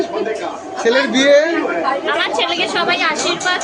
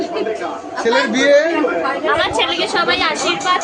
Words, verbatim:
ছেলের বিয়ে আমার ছেলেকে সবাই আশীর্বাদ